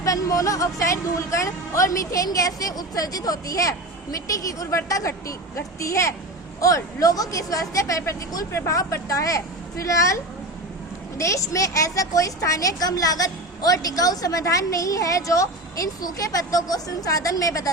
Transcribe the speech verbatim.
Monoxide धूलकण और methane gas से उत्सर्जित होती है। मिट्टी की उर्वरता घटती घटती है और लोगों के स्वास्थ्य पर प्रतिकूल प्रभाव पड़ता है। फिलहाल देश में ऐसा कोई स्थानीय कम लागत और टिकाऊ समाधान नहीं है जो इन सूखे पत्तों को संसाधन में बदल